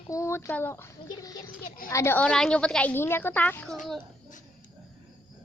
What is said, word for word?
takut kalau minggir, minggir, minggir. Ada orang nyopot kayak gini, aku takut.